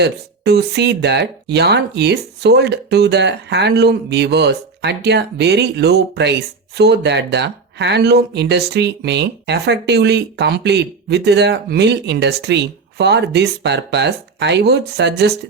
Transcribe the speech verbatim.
to see that yarn is sold to the handloom weavers at a very low price so that the handloom industry may effectively compete with the mill industry. For this purpose, I would suggest